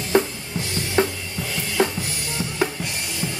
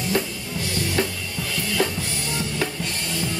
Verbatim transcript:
(no speech)